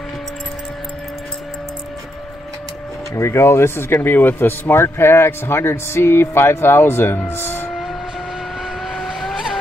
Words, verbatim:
Here we go. This is going to be with the Smart Packs one hundred C five thousands.